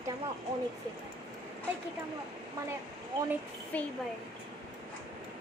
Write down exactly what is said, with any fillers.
এটা আমার অনেক ফেভারিট, লাইক এটা আমার মানে অনেক ফেভারিট।